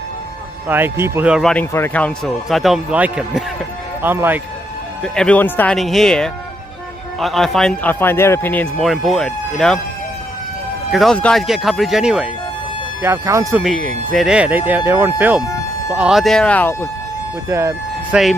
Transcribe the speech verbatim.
like people who are running for the council, because I don't like them. I'm like, everyone standing here, I, I find I find their opinions more important, you know, because those guys get coverage anyway. They have council meetings, they're there, they, they're, they're on film, but are they out with with the same